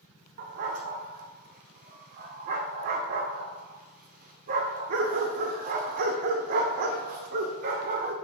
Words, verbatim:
(no speech)